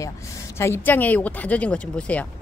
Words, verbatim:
자, 입장에 요거 다져진 것 좀 보세요.